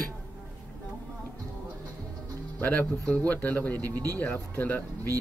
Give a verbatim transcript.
Baada ya kufungua tutaenda kwenye D V D, alafu tutaenda